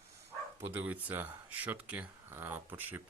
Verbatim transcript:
подивитися щотки, подшипники.